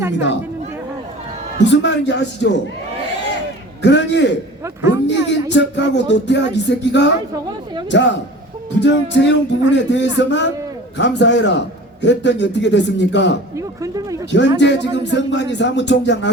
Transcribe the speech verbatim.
무슨 말인지 아시죠? 그러니 못 이긴 척하고 노태학 이 새끼가 자 부정 채용 부분에 대해서만 감사해라 했더니 어떻게 됐습니까? 현재 지금 성관이 사무총장